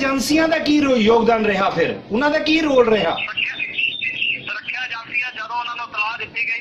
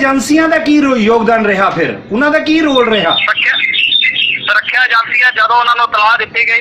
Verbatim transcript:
ਏਜੰਸੀਆਂ ਦਾ ਕੀ ਯੋਗਦਾਨ ਰਿਹਾ, ਫਿਰ ਉਹਨਾਂ ਦਾ ਕੀ ਰੋਲ ਰਿਹਾ? ਸੁਰੱਖਿਆ ਏਜੰਸੀਆਂ ਜਦੋਂ ਉਹਨਾਂ ਨੂੰ ਤਲਾਹ ਦਿੱਤੀ ਗਈ